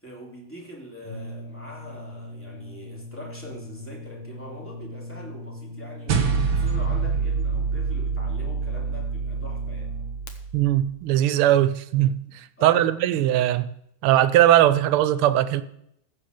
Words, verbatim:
وبيديك ال- معاها يعني انستراكشنز ازاي تركبها. الموضوع بيبقى سهل وبسيط يعني، خصوصا لو عندك ابن او طفل بتعلمه الكلام ده بتبقى تحفه يعني. مم. لذيذ قوي. طب يا اه. لؤي، آه، انا بعد كده بقى لو في حاجه باظت هبقى اكلمك.